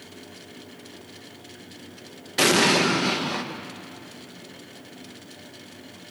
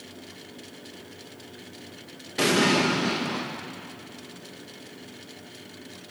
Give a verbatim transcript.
(no speech)